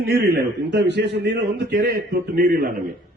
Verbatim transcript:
ನೀರು ಇಲ್ಲ. ಇವತ್ತು ಇಂಥ ವಿಶೇಷ ನೀರು ಒಂದು ಕೆರೆ ತೊಟ್ಟು ನೀರಿಲ್ಲ ನಮಗೆ.